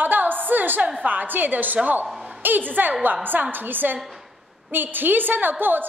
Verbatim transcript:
跑到四圣法界的时候，一直在往上提升。你提升的过程